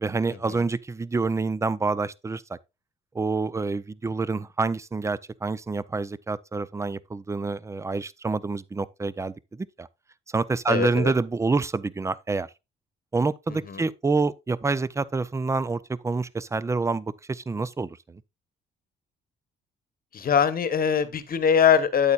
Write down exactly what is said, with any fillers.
Ve, Hı hani, az hı. önceki video örneğinden bağdaştırırsak o, eee, videoların hangisinin gerçek, hangisinin yapay zekâ tarafından yapıldığını, eee, ayrıştıramadığımız bir noktaya geldik dedik ya. Sanat Evet, eserlerinde evet. de bu olursa bir gün a eğer, o Hı hı. noktadaki o yapay zekâ tarafından ortaya konmuş eserlere olan bakış açın nasıl olur senin? Yani, eee, bir gün eğer, eee